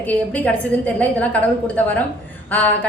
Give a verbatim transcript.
எப்படி கிடைச்சதுன்னு தெரியல, இதெல்லாம் கடவுள் கொடுத்த வரம்.